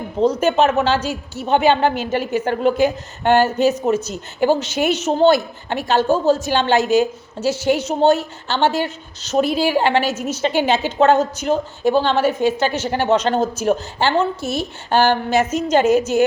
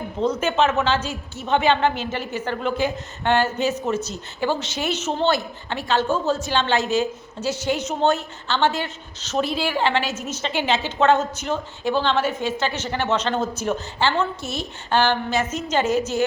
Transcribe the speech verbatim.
বলতে পারবো না যে কিভাবে আমরা মেন্টালি প্রেসারগুলোকে ফেস করছি। এবং সেই সময় আমি কালকেও বলছিলাম লাইভে যে সেই সময় আমাদের শরীরের মানে জিনিসটাকে ন্যাকেট করা হচ্ছিল এবং আমাদের ফেসটাকে সেখানে বসানো হচ্ছিল। এমনকি মেসেঞ্জারে যে